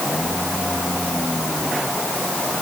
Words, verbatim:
(no speech)